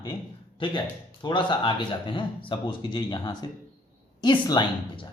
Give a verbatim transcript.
पे, ठीक है। थोड़ा सा आगे जाते हैं, सपोज कीजिए यहाँ से इस लाइन पे जाते हैं।